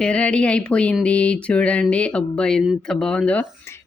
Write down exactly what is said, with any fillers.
Ready అయిపోయింది చూడండి. అబ్బా ఎంత బాగుందో.